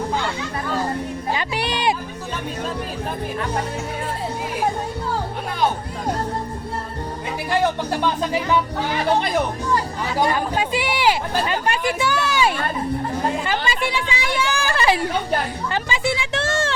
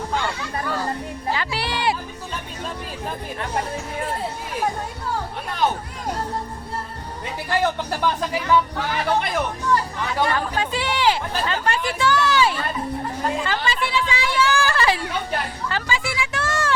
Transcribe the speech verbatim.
Lapit! Lapit, lapit, lapit. Paluin mo. Ano? Pwede kayo, pag nabasa kayo, pangagaw kayo. Hampasi! Hampasi, Koy! Hampasi na sayon! Hampasi na doon!